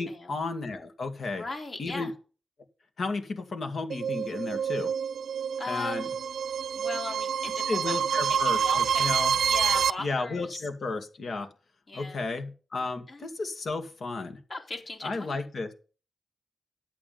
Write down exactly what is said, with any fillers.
Ma'am. On there, okay. Right, yeah. Even how many people from the home do you think get in there too? And Um, well, are we it say depends on if we're wheelchair taking first, 'cause, you know walkers. Yeah, Yeah, walkers. wheelchair first, yeah. Yeah. Okay, um, Uh this is so fun. About fifteen to I twenty. like this.